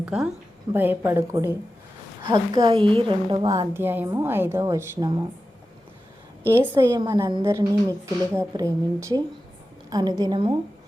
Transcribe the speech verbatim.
ఇంకా భయపడకుడి. హగ్గాయి రెండవ అధ్యాయము ఐదవ వచనము. యేసయ్య మనందరినీ మిక్కిలిగా ప్రేమించి అనుదినము